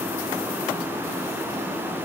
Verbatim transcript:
(no speech)